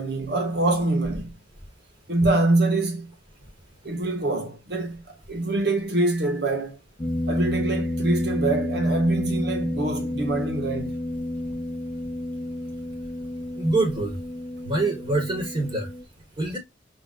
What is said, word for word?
money or cost me money? If the answer is it will cost, then it will take three step back. I will take like three step back, and I've been seeing like ghosts demanding rent. Good rule. My version is simpler. Will they